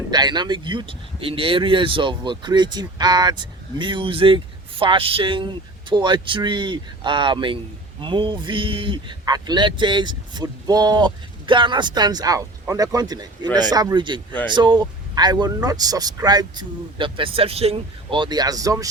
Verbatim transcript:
Dynamic youth in the areas of uh, creative arts, music, fashion, poetry, I mean, movie, athletics, football. Ghana stands out on the continent, in right. the sub-region. Right. So I will not subscribe to the perception or the assumption